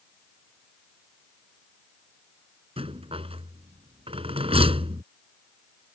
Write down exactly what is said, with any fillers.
(no speech)